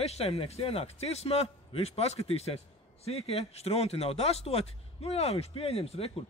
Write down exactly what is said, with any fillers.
Mežsaimnieks ienāks cirsmā, viņš paskatīsies, sīkie štrunti nav dastoti, nu jā, viņš pieņems rekur